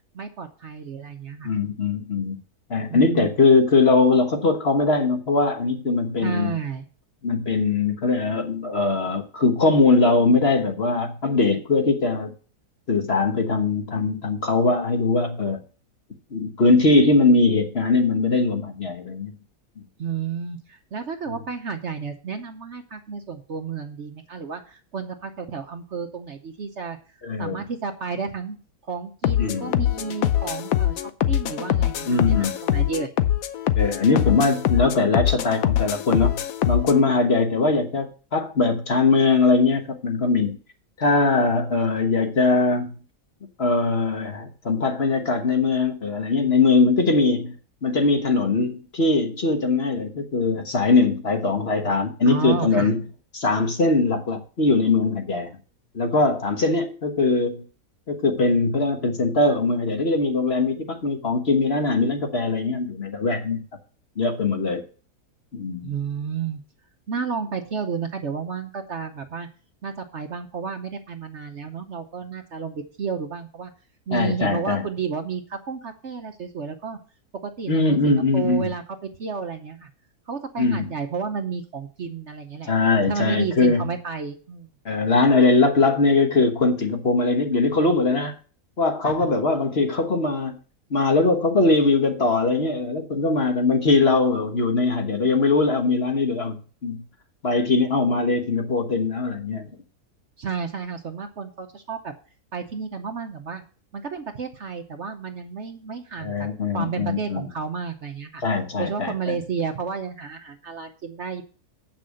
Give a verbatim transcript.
ไม่ปลอดภัยหรืออะไรเงี้ยค่ะอืมอืมอืมแต่อันนี้แต่คือคือเราเราก็โทษเขาไม่ได้นะเพราะว่าอันนี้คือมันเป็นมันเป็นเขาเรียกเอ่อคือข้อมูลเราไม่ได้แบบว่าอัปเดตเพื่อที่จะสื่อสารไปทางทางทางเขาว่าให้รู้ว่าเออพื้นที่ที่มันมีเหตุการณ์เนี่ยมันไม่ได้รวมหาดใหญ่เลยเนี่ยอืมแล้วถ้าเกิดว่าไปหาดใหญ่เนี่ยแนะนำว่าให้พักในส่วนตัวเมืองดีไหมคะหรือว่าควรจะพักแถวแถวอำเภอตรงไหนดีที่จะสามารถที่จะไปได้ทั้งของกินก็มีของเออช้อปปิ้งหรือว่าอะไรแนะนำตรงไหนดีเลยเอออันนี้ผมว่าแล้วแต่ไลฟ์สไตล์ของแต่ละคนเนาะบางคนมาหาดใหญ่แต่ว่าอยากจะพักแบบชานเมืองอะไรเงี้ยครับมันก็มีถ้าเอออยากจะเออสัมผัสบรรยากาศในเมืองหรืออะไรเงี้ยในเมืองมันก็จะมีมันจะมีถนนที่ชื่อจำง่ายเลยก็คือสายหนึ่งสายสองสายสามอันนี้คือถนนสามเส้นหลักๆที่อยู่ในเมืองหาดใหญ่แล้วก็สามเส้นเนี้ยก็คือก็คือเป็นเขาเรียกว่าเป็นเซ็นเตอร์ของเมืองหาดใหญ่ที่จะมีโรงแรมมีที่พักมีของกินมีร้านอาหารมีร้านกาแฟอะไรเงี้ยอยู่ในละแวกนี้ครับเยอะไปหมดเลยอืมอืมน่าลองไปเที่ยวดูนะคะเดี๋ยวว่างๆก็จะแบบว่าน่าจะไปบ้างเพราะว่าไม่ได้ไปมานานแล้วเนาะเราก็น่าจะลองไปเที่ยวดูบ้างเพราะว่ามีใช่เห็นใช่บอกว่าใช่คุณดีบอกว่ามีคาเฟ่คาเฟ่อะไรสวยๆแล้วก็ปกติอืเนี่ยคมนอืสิงมคโปอืมอืร์มเวลาเขาไปเที่ยวอะไรเนี้ยค่ะเขาก็จะไปอืมหาดใหญ่เพราะว่ามันมีของกินอะไรเงี้ยแหละใช่ถ้ามันใช่ไม่ดีจคือ ริงเขาไม่ไปอืมเอ่อร้านอะไรลับๆเนี่ยก็คือคนสิงคโปร์มาอะไรเนี่ยเดี๋ยวนี้เขารู้หมดแล้วนะว่าเขาก็แบบว่าบางทีเขาก็มามาแล้วก็เขาก็รีวิวกันต่ออะไรเงี้ยเออแล้วคนก็มากันบางทีเราอยู่ในหาดใหญ่เรายังไม่รู้เลยเอามีร้านนี้หรือเอาไปทีนี้เอามาเลยสิงคโปร์เต็มแล้วอะไรเงี้ยใช่ใช่ค่ะส่วนมากคนเขาจะชอบแบบไปที่นี่กันเพราะมันแบบว่ามันก็เป็นประเทศไทยแต่ว่ามันยังไม่ไม่ห่างเออจากเออความเป็นเออประเทศเออของเขามากอะไรเงี้ยค่ะใช่ใช่โดยเฉพาะคนมาใช่ใช่เลเซียเพราะว่ายังหาอาหารฮาลาลกินได้